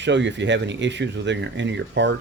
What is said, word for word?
show you if you have any issues with any of your parts.